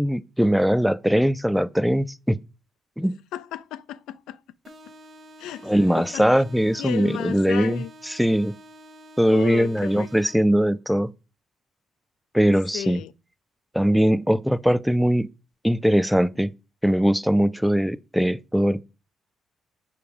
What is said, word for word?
Que me hagan la trenza, la trenza, el masaje, eso El me le masaje. sí, todo viven ahí Uy, ofreciendo de todo. Pero sí, sí. también otra parte muy interesante que me gusta mucho de de todo el